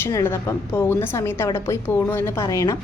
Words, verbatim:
ഉള്ളത്. അപ്പം പോകുന്ന സമയത്ത് അവിടെ പോയി പോകണു എന്ന് പറയണം.